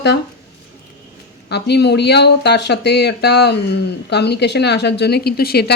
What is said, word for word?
আপনি মরিয়াও তার সাথে একটা কমিউনিকেশনে আসার জন্য, কিন্তু সেটা